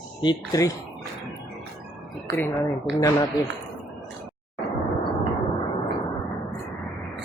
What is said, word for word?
E three. E three na rin. Tingnan natin.